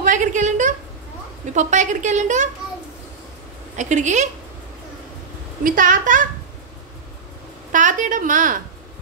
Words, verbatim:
పప్పా ఎక్కడికి వెళ్ళిండు? మీ పప్పా ఎక్కడికి వెళ్ళిండు? ఎక్కడికి? మీ తాత తాత ఏడమ్మా?